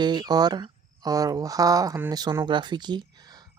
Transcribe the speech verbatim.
और और वहाँ हमने सोनोग्राफी की